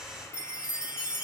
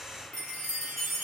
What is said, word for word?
(no speech)